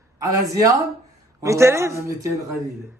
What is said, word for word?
على زياد مئتين ألف؟ مئتين قليلة.